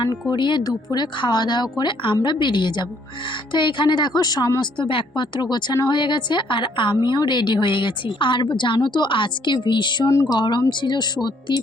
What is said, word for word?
স্নান করিয়ে দুপুরে খাওয়া দাওয়া করে আমরা বেরিয়ে যাব। তো এইখানে দেখো সমস্ত ব্যাগপত্র গোছানো হয়ে গেছে আর আমিও রেডি হয়ে গেছি। আর জানো তো আজকে ভীষণ গরম ছিল, সত্যি